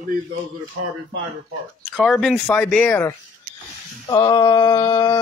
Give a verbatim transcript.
These, those are the carbon fiber parts. Carbon fiber. Uh.